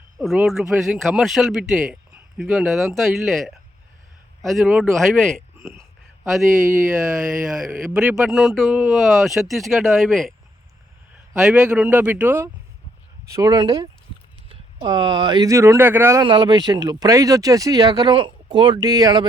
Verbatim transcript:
Road facing commercial బిట్టే, ఇదిగోండి అదంతా ఇల్లే, అది రోడ్డు హైవే, అది ఇబ్రహీంపట్నం టు ఛత్తీస్గఢ్ హైవే, హైవేకి రెండో బిట్టు చూడండి. ఇది రెండు ఎకరాల నలభై సెంట్లు, ప్రైజ్ వచ్చేసి ఎకరం కోటి ఎనభై